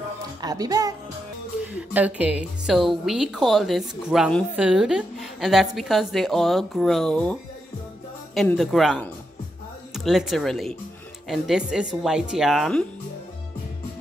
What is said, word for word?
I'll be back. Okay, so we call this ground food, and that's because they all grow in the ground, literally. And this is white yam.